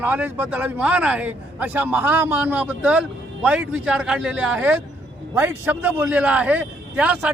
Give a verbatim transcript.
नॉलेजबद्दल अभिमान आहे अशा महामानवाबद्दल वाईट विचार काढलेले आहेत, वाईट शब्द बोललेला आहे, त्यासाठी